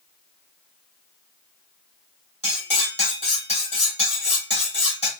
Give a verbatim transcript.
(no speech)